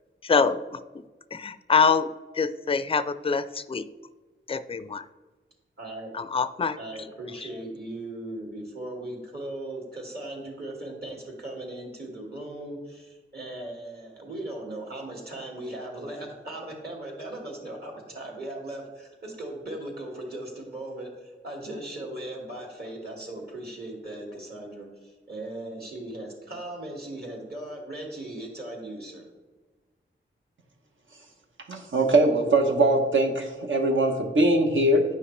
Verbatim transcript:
So I'll just say have a blessed week, everyone. I, I'm off my. I appreciate you. Before we close, Cassandra Griffin, thanks for coming into the room. And we don't know how much time we have left. However, none of us know how much time we have left. Let's go biblical for just a moment. I just shall live by faith. I so appreciate that, Cassandra. And she has come and she has gone. Reggie, it's on you, sir. Okay, well, first of all, thank everyone for being here.